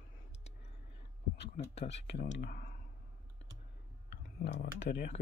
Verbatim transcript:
Vamos a conectar si queremos la, la batería.